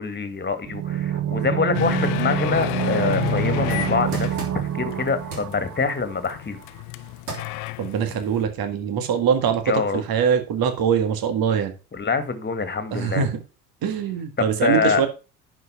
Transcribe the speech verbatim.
لي رأيه. وزي ما بقول لك هو احنا دماغنا آه، قريبة من بعض نفس التفكير كده، فبرتاح لما بحكي له. ربنا يخليه لك، يعني ما شاء الله انت يا علاقاتك في رب الحياة كلها قوية ما شاء الله يعني. كلها في الجون الحمد لله. طب طب اسألني انت آه، شوية.